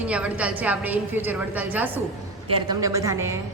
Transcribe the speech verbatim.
વડતાલ છે, આપણે in future Vadtal જાશું ત્યારે તમને બધાને